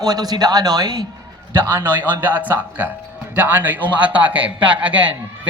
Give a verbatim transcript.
Itong si Daanoy. Daanoy on the attack. Daanoy umaatake. Back again.